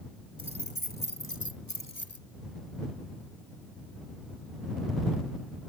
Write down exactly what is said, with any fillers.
(no speech)